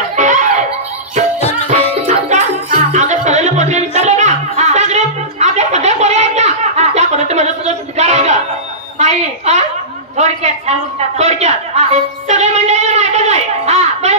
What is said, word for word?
अगं सगळे पोटे विचारले ना सगळे आपल्या सगळे पोरे आहेत ना त्या पोराचं माझं तुझं स्वीकार आहे का नाही थोडक्यात सांगून थोडक्यात सगळे मंडळी माहितच आहे